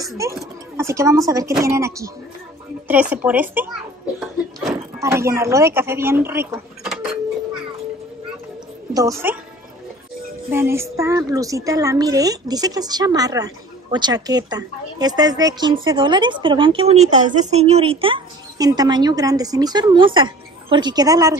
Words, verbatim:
Así que vamos a ver qué tienen aquí. trece por este, para llenarlo de café bien rico. doce. Vean, esta blusita la miré, dice que es chamarra o chaqueta. Esta es de quince dólares, pero vean qué bonita, es de señorita en tamaño grande. Se me hizo hermosa porque queda larga.